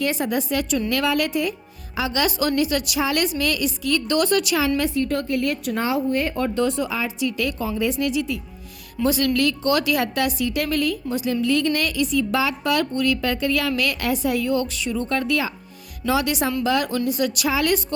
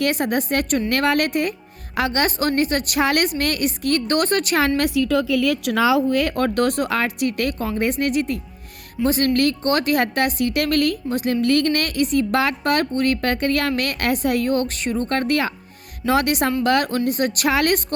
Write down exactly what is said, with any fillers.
के सदस्य चुनने वाले थे। अगस्त उन्नीस सौ छियालीस में इसकी दो सौ छियानवे सीटों के लिए चुनाव हुए और दो सौ आठ सीटें कांग्रेस ने जीती। मुस्लिम लीग को तिहत्तर सीटें मिली। मुस्लिम लीग ने इसी बात पर पूरी प्रक्रिया में असहयोग शुरू कर दिया। नौ दिसंबर उन्नीस सौ छियालीस को